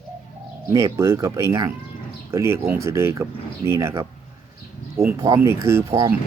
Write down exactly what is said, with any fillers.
แม่เป๋อกับไอ้งั่งก็เรียกองค์เสด็จกับนี่นะครับองค์พร้อมนี่คือพร้อม